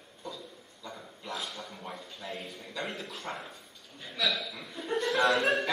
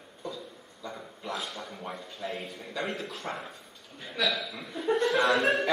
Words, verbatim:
like a black, black and white clay thing. They're into craft. Hmm? And